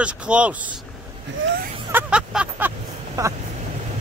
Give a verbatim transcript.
Close.